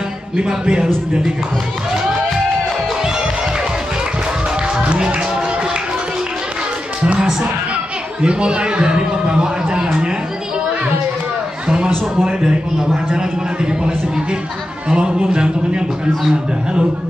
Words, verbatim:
lima B harus menjadi ketua. Termasuk dimulai dari pembawa acaranya, termasuk mulai dari pembawa acara, cuma nanti dipoles sedikit. Kalau undang temennya bukan Ananda. Halo.